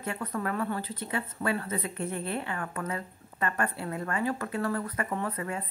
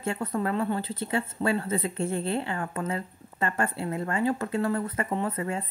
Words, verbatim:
Aquí acostumbramos mucho, chicas, bueno, desde que llegué a poner tapas en el baño porque no me gusta cómo se ve así.